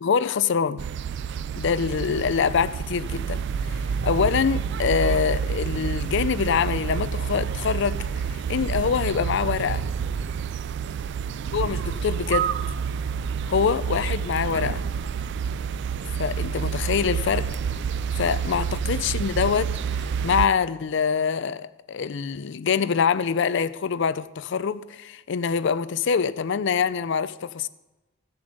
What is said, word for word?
هو اللي خسران، ده ل لأبعاد كتير جدًا. أولًا آآ الجانب العملي لمّا تخ اتخرّج إن هو هيبقى معاه ورقة. هو مش دكتور بجد، هو واحد معاه ورقة. فأنت متخيّل الفرق؟ فما أعتقدش إن دوّة مع ال الجانب العملي بقى اللي هيدخله بعد التخرُّج، إن هيبقى متساوي، أتمنى يعني، أنا ما أعرفش تفاص